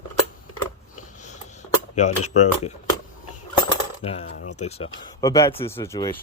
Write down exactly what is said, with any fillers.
Y'all just broke it. Nah, I don't think so. But back to the situation.